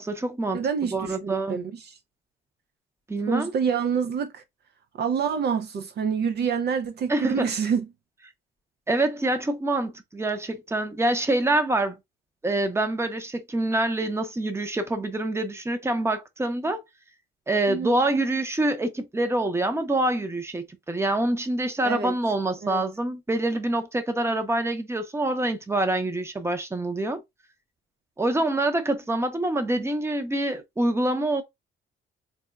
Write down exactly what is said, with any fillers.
Aslında çok Neden mantıklı bu hiç arada. düşünülmemiş? Bilmem. Sonuçta yalnızlık Allah'a mahsus. Hani yürüyenler de tek yürümesin. Evet ya, çok mantıklı gerçekten. Ya şeyler var. E, ben böyle işte kimlerle nasıl yürüyüş yapabilirim diye düşünürken baktığımda Hı e, hı. doğa yürüyüşü ekipleri oluyor ama doğa yürüyüşü ekipleri. Yani onun için de işte arabanın Evet, olması evet. lazım. Belirli bir noktaya kadar arabayla gidiyorsun. Oradan itibaren yürüyüşe başlanılıyor. O yüzden onlara da katılamadım ama dediğin gibi bir uygulama